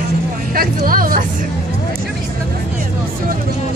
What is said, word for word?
Как дела у вас?